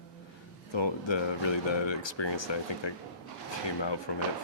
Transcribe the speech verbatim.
the, the really the experience that I think that came out from it